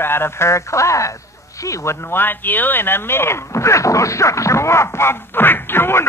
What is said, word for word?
out of her class. She wouldn't want you in a minute. Oh, this'll shut you up. I'll break you into